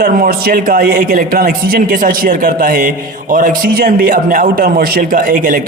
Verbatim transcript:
outer most shell का ये एक इलेक्ट्रॉन ऑक्सीजन के साथ शेयर करता है और ऑक्सीजन भी अपने आउटर मोस्ट शेल का एक इलेक्ट्रॉन